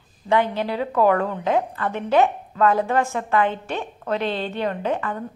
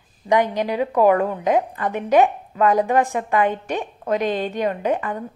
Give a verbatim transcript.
ഇതാ ഇങ്ങനൊരു കോളും ഉണ്ട്. അതിൻ്റെ വലതുവശത്തായിട്ട് ഒരു ഏരിയ ഉണ്ട്. അതും